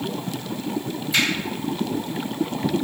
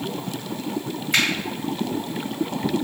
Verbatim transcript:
(no speech)